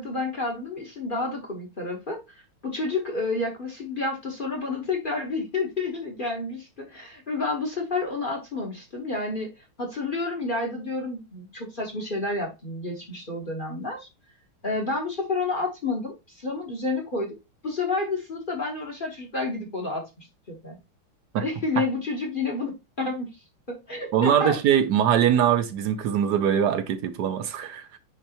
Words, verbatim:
ortadan kaldırdım. İşin daha da komik tarafı. Bu çocuk e, yaklaşık bir hafta sonra bana tekrar bir hediyeyle gelmişti. Ve ben bu sefer onu atmamıştım. Yani hatırlıyorum, İlayda diyorum çok saçma şeyler yaptım geçmişte o dönemler. E, ben bu sefer onu atmadım. Sıramın üzerine koydum. Bu sefer de sınıfta benimle uğraşan çocuklar gidip onu atmıştı çöpe. Ve bu çocuk yine bunu vermiş. Onlar da şey, mahallenin abisi, bizim kızımıza böyle bir hareket yapılamaz.